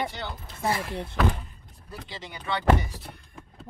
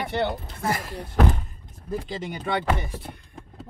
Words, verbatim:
That's it. We're getting a drug test.